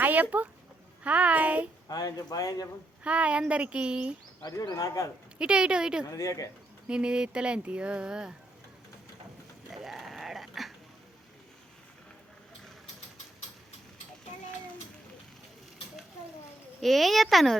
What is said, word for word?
Hi చెప్పు. Hi hi అందరికి. ఇటు ఇటు ఇటు నేను ఇది ఇత్తలేను తీయో. ఏం చేస్తాను